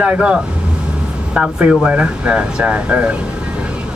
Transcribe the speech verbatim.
ได้ก็ตามฟิลไปนะนะใช่เออ